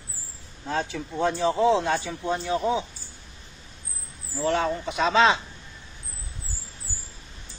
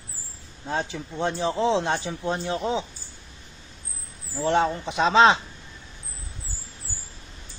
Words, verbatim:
Natsimpuhan niyo ako, natsimpuhan niyo ako. Wala akong kasama.